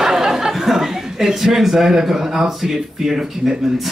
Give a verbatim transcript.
It turns out I've got an absolute fear of commitment.